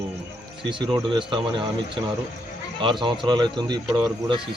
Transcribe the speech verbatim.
CC road వేస్తామని హామీ ఇచ్చినారు. ఆరు సంవత్సరాలు అవుతుంది, ఇప్పటివరకు కూడా